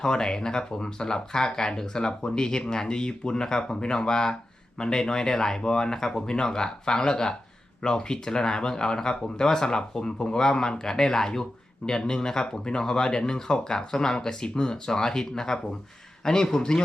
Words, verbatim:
เท่าใดนะครับผมสำหรับค่าการดึกสำหรับคนที่เฮ็ดงานอยู่ญี่ปุ่นนะครับผมพี่น้องว่ามันได้น้อยได้หลายบ่นะครับผมพี่น้องก็ฟังแล้วก็ลองพิจารณาเบิ่งเอานะครับผมแต่ว่าสำหรับผมผมก็ว่ามันก็ได้หลายอยู่เดือนนึงนะครับผมพี่น้องครับว่าเดือนนึงเข้ากะส่วนมากมันก็สิบมื้อสองอาทิตย์นะครับผมอันนี้ผมสิ